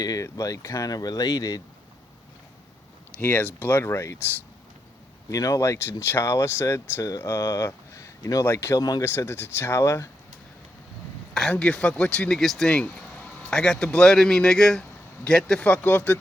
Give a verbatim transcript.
it, like kind of related. He has blood rights. You know, like T'Challa said to, uh, you know, like Killmonger said to T'Challa. I don't give a fuck what you niggas think. I got the blood in me, nigga. Get the fuck off the